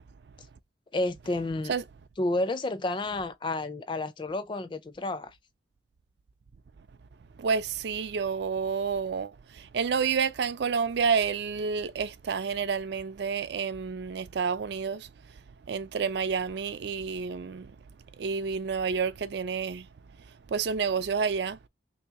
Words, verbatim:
Este, O mm, sea, tú eres cercana al, al astrólogo con el que tú trabajas. pues sí, yo... Él no vive acá en Colombia, él está generalmente en Estados Unidos, entre Miami y, y Nueva York, que tiene pues sus negocios allá.